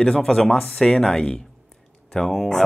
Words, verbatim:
Eles vão fazer uma cena aí. Então,